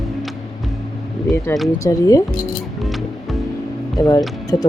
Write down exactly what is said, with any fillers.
দিয়ে নাড়িয়ে চাড়িয়ে এবার থেতো